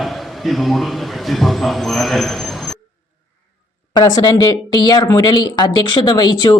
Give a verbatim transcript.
President T R Murali അധ്യക്ഷത വഹിച്ചു.